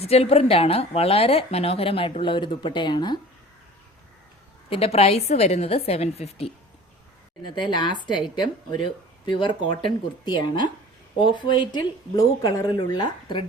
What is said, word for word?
Digital പ്രിൻ്റാണ്, വളരെ മനോഹരമായിട്ടുള്ള ഒരു ദുപ്പട്ടയാണ്. ഇതിൻ്റെ പ്രൈസ് വരുന്നത് സെവൻ ഫിഫ്റ്റി. ഇന്നത്തെ ലാസ്റ്റ് ഐറ്റം ഒരു പ്യുവർ കോട്ടൺ കുർത്തിയാണ്. ഓഫ് വൈറ്റിൽ ബ്ലൂ കളറിലുള്ള ത്രെഡ്